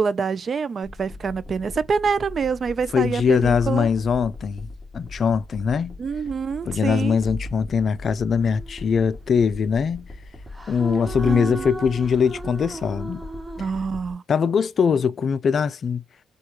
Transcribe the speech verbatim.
da gema que vai ficar na peneira. Essa é peneira mesmo, aí vai Foi sair a dia das película. mães ontem, anteontem, né? Uhum, Foi dia das sim. mães anteontem na casa da minha tia, teve, né? O, a sobremesa foi pudim de leite condensado. Ah, Tava gostoso, eu comi um pedacinho.